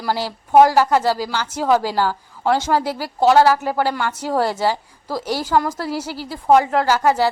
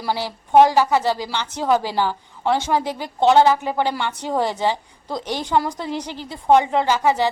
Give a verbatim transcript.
মানে ফল রাখা যাবে, মাছি হবে না। অনেক সময় দেখবে কলা রাখলে পরে মাছি হয়ে যায়, তো এই সমস্ত জিনিসে কিন্তু ফল টল রাখা যায়।